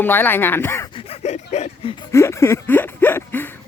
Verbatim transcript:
ผมน้อยรายงาน